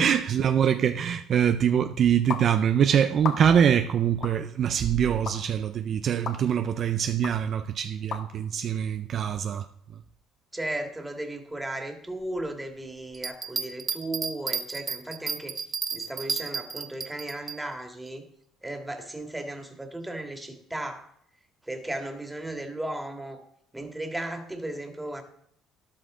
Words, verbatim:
l'amore che eh, ti, ti, ti danno. Invece un cane è comunque una simbiosi, cioè, lo devi, cioè tu me lo potrai insegnare, no? Che ci vivi anche insieme in casa. Certo, lo devi curare tu, lo devi accudire tu, eccetera. Infatti anche, stavo dicendo appunto, i cani randagi eh, va- si insediano soprattutto nelle città perché hanno bisogno dell'uomo, mentre i gatti, per esempio,